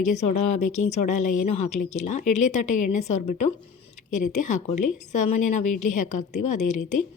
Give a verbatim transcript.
ಹಾಗೆ soda baking soda ಎಲ್ಲ ಏನೂ ಹಾಕಲಿಕ್ಕಿಲ್ಲ. ಇಡ್ಲಿ ತಟ್ಟೆಗೆ ಎಣ್ಣೆ ಸವರ್ಬಿಟ್ಟು ಈ ರೀತಿ ಹಾಕ್ಕೊಳ್ಳಿ. ಸಾಮಾನ್ಯ ನಾವು ಇಡ್ಲಿ ಹೇಗೆ ಹಾಕ್ತೀವೋ ಅದೇ ರೀತಿ